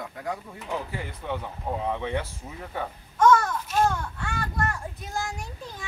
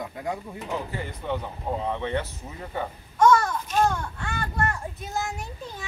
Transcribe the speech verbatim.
Pegada do rio. Oh, o que é isso, Leozão? Ó, oh, a água aí é suja, cara. Ó, oh, ó, oh, a água de lá nem tem água.